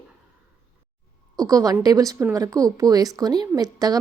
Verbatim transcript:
ఒక one table spoon వరకు ఉప్పు వేసుకొని మెత్తగా